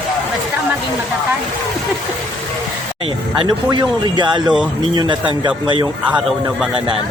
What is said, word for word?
Basta maging matatag. Ano po yung regalo ninyo natanggap ngayong araw ng mga nanay?